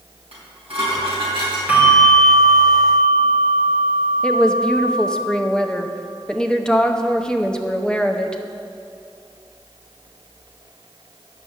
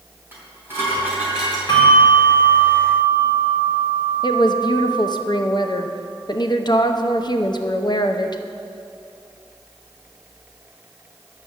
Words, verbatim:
It was beautiful spring weather, but neither dogs nor humans were aware of it.